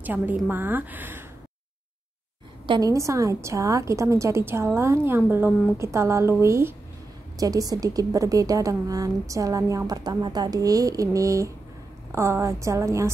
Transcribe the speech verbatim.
jam lima. Dan ini sengaja kita mencari jalan yang belum kita lalui, jadi sedikit berbeda dengan jalan yang pertama tadi. Ini uh, jalan yang